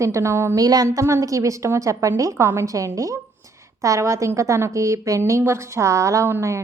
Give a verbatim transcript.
తింటున్నాము. మీలో ఎంతమందికి ఇవి ఇష్టమో చెప్పండి, కామెంట్ చేయండి. తర్వాత ఇంకా తనకి పెండింగ్ వర్క్స్ చాలా ఉన్నాయండి.